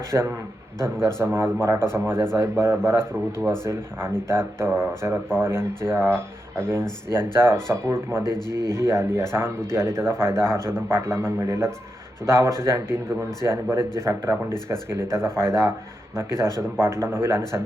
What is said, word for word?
धनगर समाज, मराठा समाजाचा ब बराच प्रभुत्व असेल आणि त्यात शरद पवार यांच्या अगेन्स्ट यांच्या सपोर्टमध्ये जी ही आली सहानुभूती आली त्याचा फायदा हर्षवर्धन पाटलांना मिळेलच. सो दहा वर्षाची अँटी इन्कमन्सी आणि बरेच जे फॅक्टर आपण डिस्कस केले त्याचा फायदा नक्कीच हर्षवर्धन पाटलांना होईल. आणि